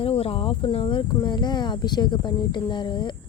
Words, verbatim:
ஒரு of an ஹவருக்கு மேலே அபிஷேகம் பண்ணிட்டு இருந்தார்.